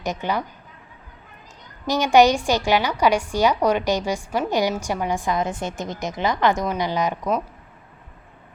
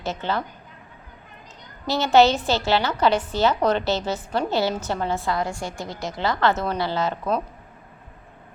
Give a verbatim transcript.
சேர்த்துக்கலாம். நீங்கள் தயிர் சேர்க்கலன்னா கடைசியாக ஒரு டேபிள் ஸ்பூன் எலுமிச்சம்பழம் சாறு சேர்த்து விட்டுக்கலாம், அதுவும் நல்லாயிருக்கும்.